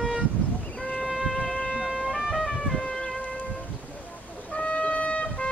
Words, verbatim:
(no speech)